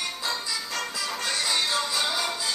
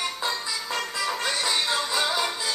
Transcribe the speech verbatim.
(no speech)